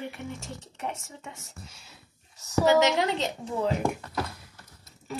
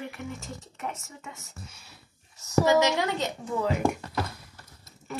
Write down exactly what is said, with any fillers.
We're gonna take you guys with us. So, but they're gonna get bored.